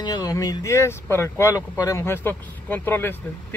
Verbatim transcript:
Año dos mil diez, para el cual ocuparemos estos controles del